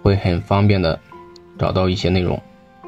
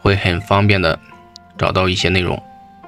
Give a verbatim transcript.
会很方便的找到一些内容。